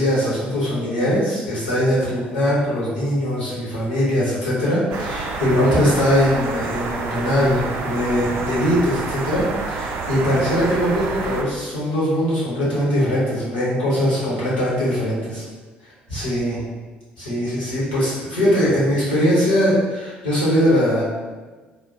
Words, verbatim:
asuntos familiares, que está en el tribunal con los niños y familias, etcétera, y la otra está en el tribunal de delitos, etcétera, y pareciera que lo mismo, pero son dos mundos completamente diferentes, ven cosas completamente diferentes. Sí, sí, sí, sí, pues fíjate, en mi experiencia, yo soy de la